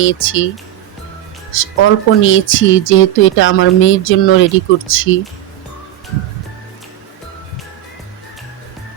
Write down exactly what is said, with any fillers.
নিয়েছি, অল্প নিয়েছি যেহেতু এটা আমার মেয়ের জন্য রেডি করছি।